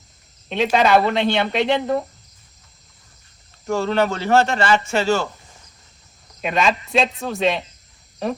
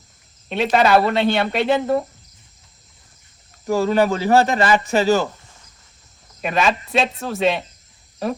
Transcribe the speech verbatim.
એટલે તારે આવું નહીં એમ કહી દે ને તું તું અરું ના બોલી. હા તો રાત છે જો કે રાત છે શું છે હું